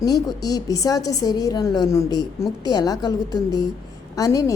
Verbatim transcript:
నీకు ఈ పిశాచ శరీరంలో నుండి ముక్తి ఎలా కలుగుతుంది అని